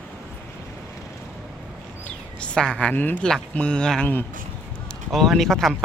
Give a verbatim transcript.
ศาลหลักเมืองอ๋ออันนี้เขาทำ